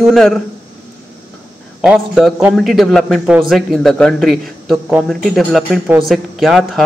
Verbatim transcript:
Tuner of the community development project in the country. तो community development project क्या था